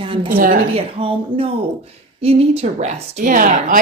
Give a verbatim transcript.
and yeah. divinity at home. No, you need to rest. Yeah,